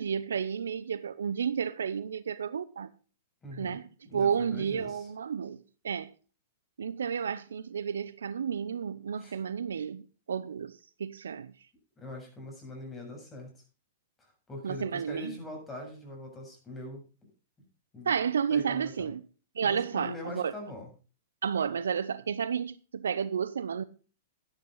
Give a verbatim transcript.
dia pra ir, meio dia pra... um dia inteiro pra ir, um dia inteiro pra voltar, uhum. né? Tipo, ou um dia isso. ou uma noite. É. Então, eu acho que a gente deveria ficar no mínimo uma semana e meia, ou duas. O que, que você acha? Eu acho que uma semana e meia dá certo. Porque uma depois que a gente voltar, a gente vai voltar meio... Tá, então quem sabe assim... E olha só, amor, eu acho que tá bom. Amor, mas olha só, quem sabe a gente tu pega duas semanas